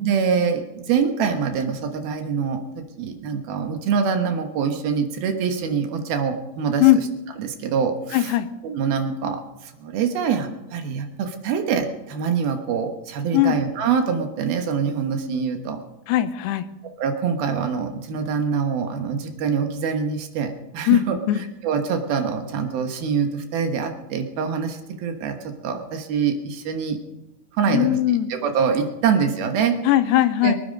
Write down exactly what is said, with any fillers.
で、前回までの里帰りの時、なんかうちの旦那もこう一緒に連れて一緒にお茶を友達としうん。てたんですけど、はいはい。でもなんか、それじゃやっぱり、やっぱふたりでたまにはこう喋りたいようん。なと思ってね、その日本の親友と。はいはい。だから今回はあの、うちの旦那をあの、実家に置き去りにして、あの、今うんうん。日はちょっとあの、ちゃんと親友とふたりで会っていっぱいお話ししてくるから、ちょっと私一緒に来なうーいで欲しいっていうん。ことを言ったんですよね。はいはいはでい。